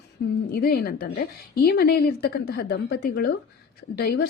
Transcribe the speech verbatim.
ಇದು ಏನಂತಂದರೆ ಈ ಮನೆಯಲ್ಲಿರ್ತಕ್ಕಂತಹ ದಂಪತಿಗಳು ಡೈವರ್ಸ್